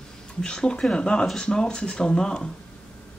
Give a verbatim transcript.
I'm just looking at that, I just noticed on that.